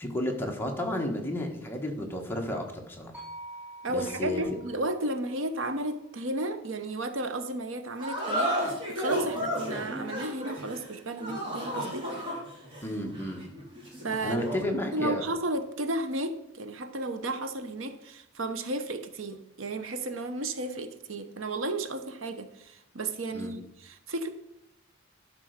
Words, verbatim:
في كل الترفيهات طبعا، المدينة الحاجات دي متوفرة فيها أكتر بصراحة. او بس الحاجات دي وقت لما هي اتعملت هنا، يعني وقت قصدي ما هي اتعملت هناك كانت خلاص احنا كنا عملناها هنا خلاص، مش باك منها، فاهم قصدي؟ امم أنا فلو متفق معاك لو يا حصلت كده هناك، يعني حتى لو ده حصل هناك فمش هيفرق كتير، يعني بحس ان هو مش هيفرق كتير. انا والله مش قصدي حاجة، بس يعني مم. فكرة